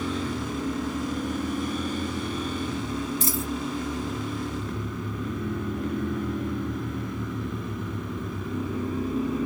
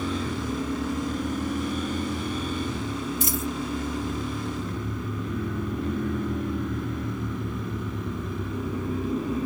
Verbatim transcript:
(no speech)